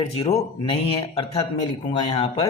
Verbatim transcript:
zero नहीं है, अर्थात मैं लिखूंगा यहाँ पर